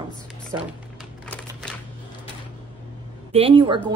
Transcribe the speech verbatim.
So then you are going